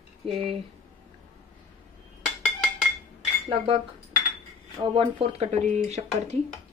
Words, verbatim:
ये लगभग one fourth कटोरी शक्कर थी।